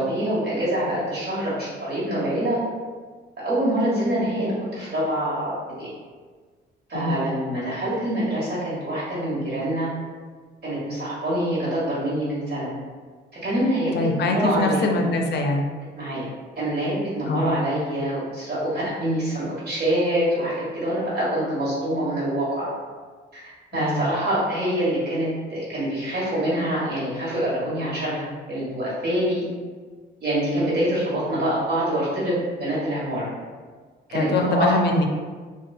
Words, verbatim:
يومية والأجازة على قد الشهر عشان قرايبنا والعيلة، فأول مرّة نزلنا نهائي أنا كنت في رابعة ابتدائي، فلمّا دخلت المدرسة كانت واحدة من جيراننا كانت مصاحباني هي كانت أكبر منّي من سَنة، فكانوا العيال كانت معاكِ بيتنمروا في نفس عليَّ، المدرسة يعني. كانت معايا، كان العيال بيتنمروا آه. عليَّ وبيسرقوا بقى منّي الساندوتشات وحاجات كده، وأنا بقى كنت مصدومة من الواقع. فالصراحة هي اللي كانت كانوا بيخافوا منها، يعني يخافوا يقرّبوني عشانها، كانت واقفة لي، يعني دي كانت بداية ارتباطنا بقى ببعض وارتبط ببنات العمارة، كانت كانت واخدة بالها بتُقف منِّك.